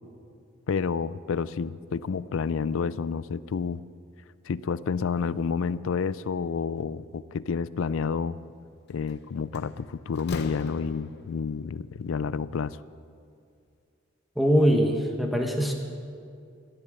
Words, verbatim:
pero, pero sí, estoy como planeando eso. No sé tú si tú has pensado en algún momento eso o, o qué tienes planeado eh, como para tu futuro mediano y, y y a largo plazo. Uy, me parece